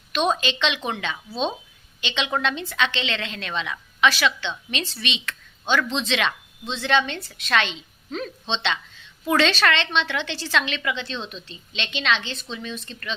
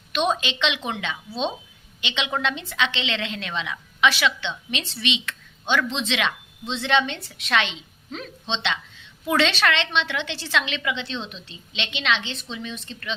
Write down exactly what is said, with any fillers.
तो एकलकोंडा, वो एकलकोंडा मीन्स अकेले रहने वाला, अशक्त मीन्स वीक, और बुजरा, बुजरा मीन्स शाई होता. पुढे शाळेत मात्र त्याची चांगली प्रगती होत होती. लेकिन आगे स्कूल में उसकी